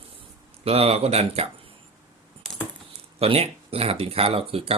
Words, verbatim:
แล้วเราก็ดันกลับตอนนี้รหัสสินค้าเราคือ